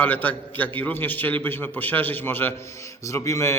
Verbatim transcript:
Ale tak jak i również chcielibyśmy poszerzyć, może zrobimy